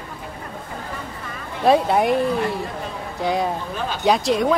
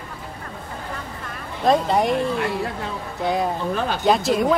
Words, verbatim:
Đấy, đấy. Chè. Giá trị quá.